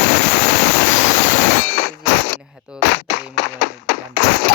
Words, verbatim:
hito